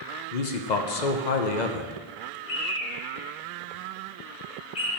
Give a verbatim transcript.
Lucy thought so highly of him.